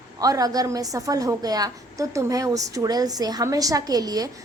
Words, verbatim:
और अगर मैं सफल हो गया तो तुम्हें उस चुड़ैल से हमेशा के लिए